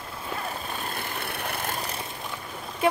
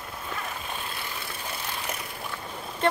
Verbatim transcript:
Qué